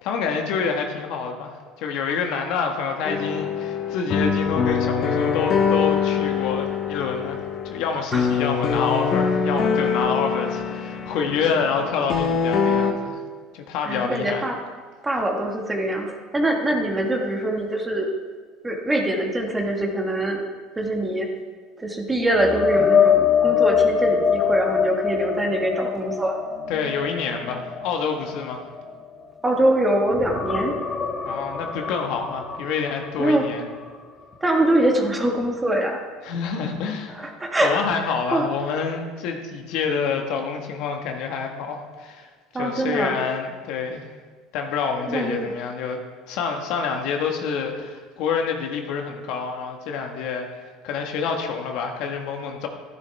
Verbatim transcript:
他们感觉就业还挺好的吧？就有一个南大的朋友，他已经字节、京东跟小红书都都去过一轮了，就要么实习，要么拿 offer， 要么就拿 offer 毁约了，然后跳到东西这样的样子。就他比较厉害。大大佬都是这个样子。哎，那那你们就比如说你就是瑞瑞典的政策就是可能就是你就是毕业了就会有那种工作签证的机会，然后你就可以留在那边找工作。对，有一年吧。澳洲不是吗？澳洲有两年。哦，那不是更好吗？比瑞典还多一年。但澳洲也找不到工作呀。我们还好吧，我们这几届的找工情况感觉还好。就虽然、哦、对，但不知道我们这届怎么样。就上上两届都是国人的比例不是很高，然后这两届可能学校穷了吧，开始猛猛找